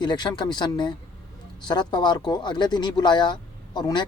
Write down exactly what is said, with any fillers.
election commission ने शरद पवार को अगले दिन ही बुलाया और उन्हें